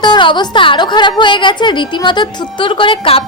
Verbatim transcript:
তোর অবস্থা আরো খারাপ হয়ে গেছে, রীতিমতো থুত্তুর করে কাঁপ